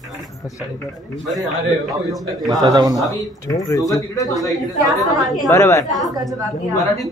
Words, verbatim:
बरोबर.